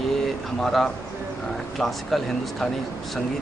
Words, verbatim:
ये हमारा क्लासिकल हिंदुस्तानी संगीत